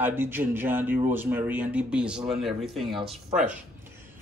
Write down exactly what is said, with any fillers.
Add the ginger and the rosemary and the basil and everything else fresh.